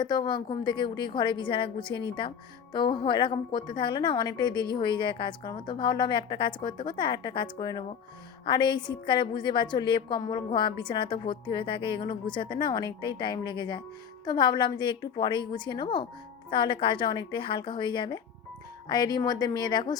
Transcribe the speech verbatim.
তো ঘুম থেকে উঠে ঘরে বিছানা গুছিয়ে নিতাম। তো এরকম করতে থাকলে না অনেকটাই দেরি হয়ে যায় কাজকর্ম। তো ভাবলাম একটা কাজ করতে করতে আর একটা কাজ করে নেবো। আর এই শীতকালে বুঝতে পারছো লেপ কম্বল বিছানা তো ভর্তি হয়ে থাকে, এগুলো গুছাতে না অনেকটাই টাইম লেগে যায়। তো ভাবলাম যে একটু পরেই গুছিয়ে নেবো, তাহলে কাজটা অনেকটাই হালকা হয়ে যাবে। আর এরই মধ্যে মেয়ে দেখো